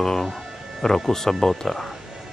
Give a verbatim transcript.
roku sobota.